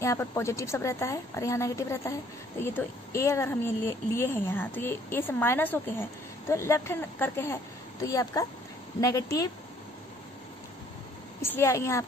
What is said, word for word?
यहाँ पर पॉजिटिव सब रहता है और यहाँ नेगेटिव रहता है। तो ये तो ए अगर हम ये लिए, लिए हैं यहाँ, तो ये ए से माइनस होके है, तो लेफ्ट हैंड करके है, तो ये आपका नेगेटिव, इसलिए यहाँ